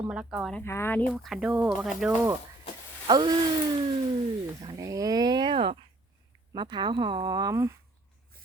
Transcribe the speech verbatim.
มะละกอนะคะนี่อะโวคาโดอะโวคาโดเออสองแล้วมะพร้าวหอม